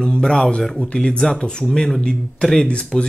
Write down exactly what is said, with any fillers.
un browser utilizzato su meno di tre dispositivi